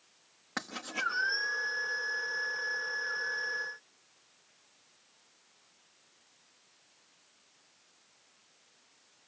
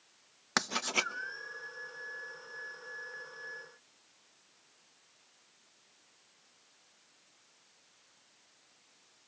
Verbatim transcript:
(no speech)